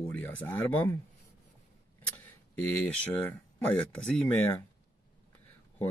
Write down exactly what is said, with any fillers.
az árban, és ma jött az e-mail,